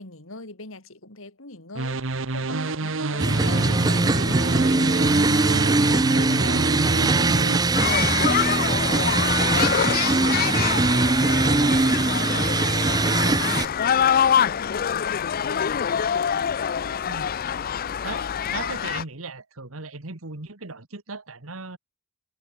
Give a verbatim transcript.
Mình nghỉ ngơi thì bên nhà chị cũng thế, cũng nghỉ ngơi thôi. Không có gì nhiều đâu, nghỉ ngơi xong rồi đến chiều về thì cũng nghỉ ngơi thôi. Ngoài ngoài ngoài ngoài. Đó, đó cái thì em nghĩ là thường là em thấy vui nhất cái đoạn trước Tết tại nó